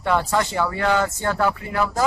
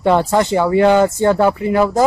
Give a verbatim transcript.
და ცაში ავიაცია დაფრინავდა.